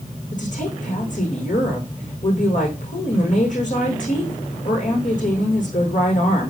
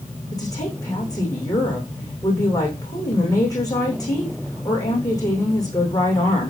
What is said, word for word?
But to take Patsy to Europe would be like pulling the Major's eye teeth or amputating his good right arm.